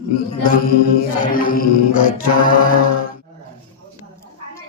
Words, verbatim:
बुद्धं शरणं गच्छ।